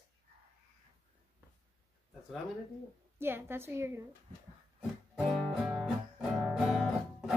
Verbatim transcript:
That's what I'm gonna do? Yeah, that's what you're gonna do.